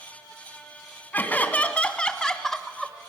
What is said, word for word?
(no speech)